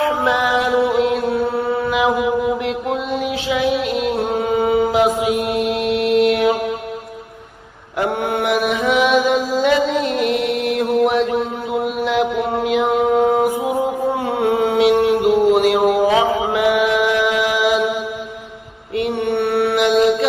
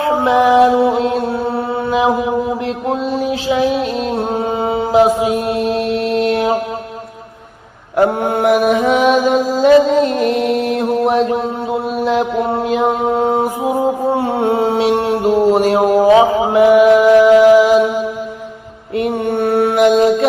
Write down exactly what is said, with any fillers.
الرحمن إنه بكل شيء بصير أمن هذا الذي هو جند لكم ينصركم من دون الرحمن